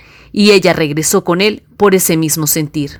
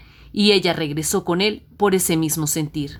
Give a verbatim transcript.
y ella regresó con él por ese mismo sentir.